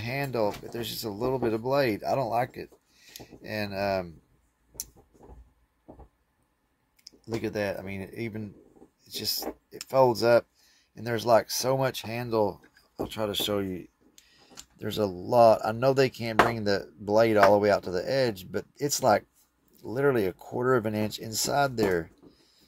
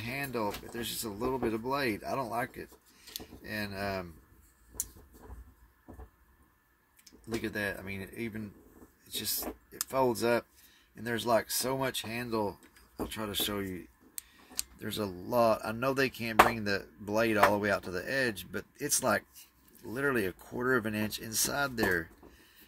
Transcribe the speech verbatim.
handle, but there's just a little bit of blade. I don't like it. And um, look at that. I mean, it even it's just it folds up, and there's like so much handle. I'll try to show you. There's a lot. I know they can't bring the blade all the way out to the edge, but it's like literally a quarter of an inch inside there.